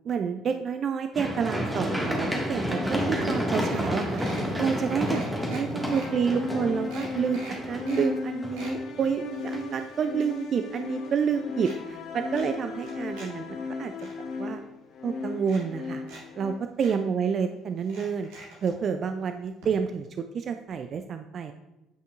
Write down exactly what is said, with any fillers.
เหมือนเด็กน้อย ๆ เตรียมตารางสอน เขียนแบบเพื่อที่ตอนเช้า ๆ อะค่ะ เราจะได้แบบไม่ต้องลุกลี้ลุกลน แล้วก็ลืมอันนั้น ลืมอันนี้ อุ๊ย อันนั้นก็ลืมหยิบ อันนี้ก็ลืมหยิบ มันก็เลยทำให้งานวันนั้นมันก็อาจจะแบบว่า เออ กังวลน่ะค่ะ เราก็เตรียมเอาไว้เลยตั้งแต่เนิ่น ๆ เผลอ ๆ บางวันนี้เตรียมถึงชุดที่จะใส่ด้วยซ้ำไป